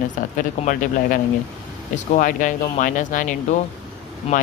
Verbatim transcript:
साथ, फिर इसको मल्टीप्लाई करेंगे, इसको हाइड करेंगे तो माइनस नाइन इंटू